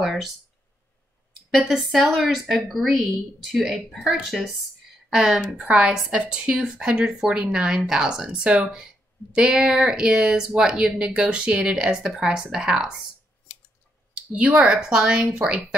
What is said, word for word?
dollars. But the sellers agree to a purchase um, price of two hundred forty-nine thousand dollars. So there is what you've negotiated as the price of the house. You are applying for a